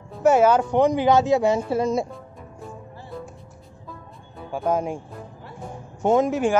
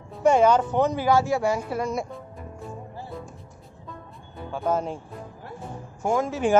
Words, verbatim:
बे यार फोन भिगा दिया बहन खिलन ने, पता नहीं फोन भी भिगा